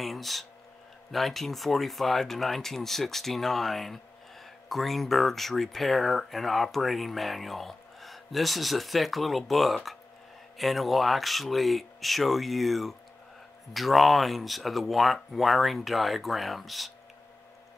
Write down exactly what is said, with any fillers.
nineteen forty-five to nineteen sixty-nine, Greenberg's Repair and Operating Manual. This is a thick little book, and it will actually show you drawings of the wiring diagrams.